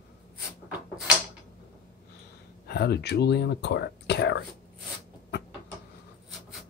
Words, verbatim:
How to julienne a carrot.